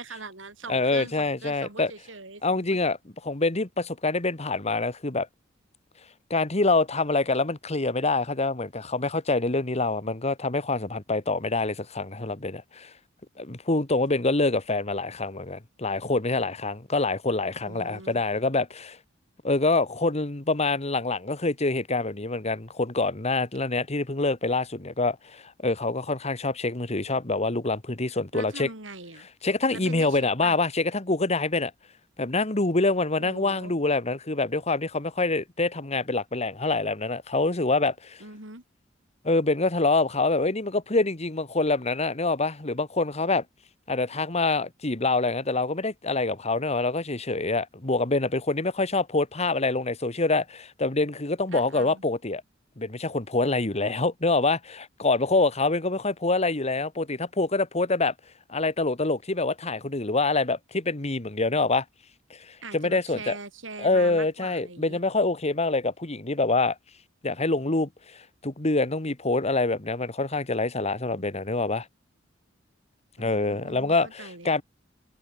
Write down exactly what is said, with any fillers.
ขนาดนั้นสอเอองเครื่องอใช่สองเครื่อใช่งสมมแต่ติเฉยๆเอาจริงๆอ่ะสมมติของเบนที่ประสบการณ์ที่เบนผ่านมานะคือแบบการที่เราทำอะไรกันแล้วมันเคลียร์ไม่ได้เขาใจะเหมือนกับเขาไม่เข้าใจในเรื่องนี้เราอ่ะมันก็ทำให้ความสัมพันธ์ไปต่อไม่ได้เลยสักครั้งนะสำหรับเบนอ่ะพูดตรงๆว่าเบนก็เลิกกับแฟนมาหลายครั้งเหมือนกันหลายคนไม่ใช่หลายครั้งก็หลายคนหลายครั้งแหละก็ได้แล้วก็แบบเออก็คนประมาณหลังๆก็เคยเจอเหตุการณ์แบบนี้เหมือนกันคนก่อนหน้าแล้วเนี้ยที่เพิ่งเลิกไปล่าสุดเนี่ยก็เออเขาก็ค่อนข้างชอบเช็คมือถือชอบแบบว่าลุกล้ำพื้นที่ส่วนตัวเราเช็ค แล้วทำไงอ่ะเช็คกระทั่งอีแล้วเป็นเมลไปน่ะบ้าไม่ใช่ป่ะป่ะเช็คกระทั่ง Google Drive ไปน่ะแบบนั่งดูไปเรื่องวันมานั่งว่างดูอะไรแบบนั้นคือแบบด้วยความที่เขาไม่ค่อยได้ได้ทำงานเป็นหลักเป็นแหล่งเท่าไหร่อะไรแบบนั้นอ่ะเขารู้สึกว่าแบบอือฮึเออเบนก็ทะเลาะกับเขาแบบเอ้ยนี่มันก็เพื่อนจริงๆบางคนแบบนั้นน่ะนึกออกปะหรือบางคนเขาแบบอาจจะทักมาจีบเราอะไรเงี้ยแต่เราก็ไม่ได้อะไรกับเขาเนอะเราก็เฉยๆอ่ะบวกกับเบนอ่ะเป็นคนที่ไม่ค่อยชอบโพสต์ภาพอะไรลงในโซเชียลได้แต่ประเด็นคือก็ต้องบอกเขาก่อนอ่าอ่าว่าปกติอะเบนไม่ใช่คนโพสต์อะไรอยู่แล้วนึกออกปะก่อนมาคบกับเขาเบนก็ไม่ค่อยโพสต์อะไรอยู่แล้วปกติถ้าโพสต์ก็จะโพสต์แต่แบบ อะไรตลกตลกที่แบบว่าถ่ายคนอื่นหรือว่าอะไรแบบที่เป็นมีมอย่างเดียวเนี่ยหรอกปะจะไม่อาจจะแบบได้สนใจแชร์แชเออร์มามากกใช่ว่าอะไรอย่างงี้เบนจะไม่ค่อยโอเคมากเลยกับผู้หญิงที่แบบว่าอยากให้ลงรูปทุกเดือนต้องมีโพสต์อะไรแบบเนี้ยมันค่อนข้างจะไร้สาระสำหรับเบนนะนึกออกปะเอออืมแล้วมันก็เข้าใจเลยการ